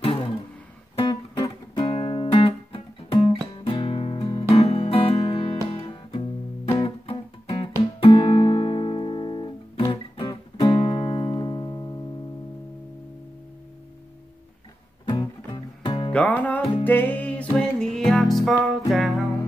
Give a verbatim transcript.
Gone are the days when the ox fall down.